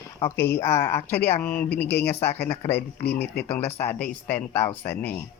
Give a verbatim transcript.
Okay, uh, actually ang binigay nga sa akin na credit limit nitong Lazada is ten thousand eh.